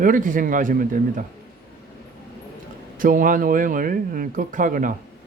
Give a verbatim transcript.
이렇게 생각하시면 됩니다. 종한 오행을 극하거나